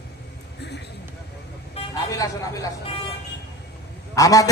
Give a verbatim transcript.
আমাদের